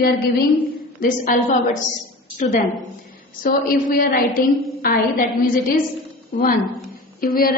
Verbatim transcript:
we are giving this alphabets to them. So if we are writing I, that means it is one. If we are